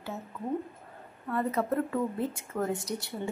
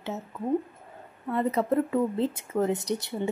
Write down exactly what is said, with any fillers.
இருக்கும். அதுக்கப்புறம் டூ பீட்ஸ்க்கு ஒரு ஸ்டிச் வந்து